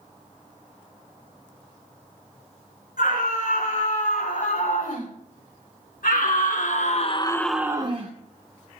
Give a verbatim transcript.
(no speech)